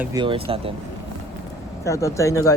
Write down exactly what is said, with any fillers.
Viewers natin. Shoutout sa inyo guys.